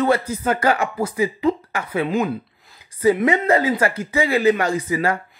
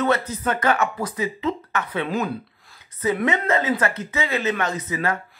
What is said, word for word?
Tisanka a posté tout affaire moun. C'est même dans l'insa qui te relé Maricena